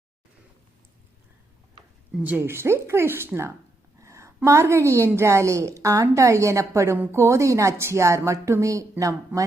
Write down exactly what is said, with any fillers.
ஜெய் ஸ்ரீ கிருஷ்ணா. மார்கழி என்றாலே ஆண்டாள் எனப்படும் கோதை நாச்சியார் மட்டுமே நம்